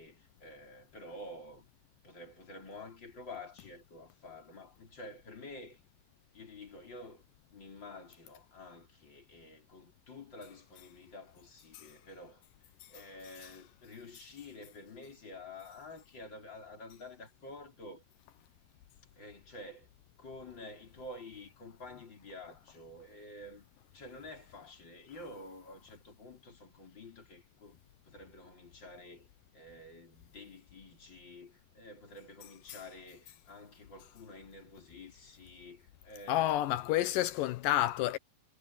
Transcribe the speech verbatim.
eh, però potre- potremmo anche provarci, ecco, a farlo. Ma cioè, per me, io ti dico, io mi immagino anche eh, con tutta la disponibilità possibile, però eh, riuscire per mesi a- anche ad, a- ad andare d'accordo, eh, cioè con i tuoi compagni di viaggio, eh, cioè non è facile. Io a un certo punto sono convinto che co- potrebbero cominciare eh, dei litigi, eh, potrebbe cominciare anche qualcuno a innervosirsi, Oh, ma eh, questo è scontato.